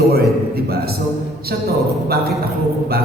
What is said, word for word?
Lord, di ba? So, siya to, kung bakit ako, kung bakit